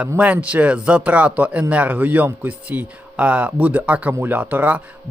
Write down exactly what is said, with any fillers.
менше затрата енергоємкості буде акумулятора.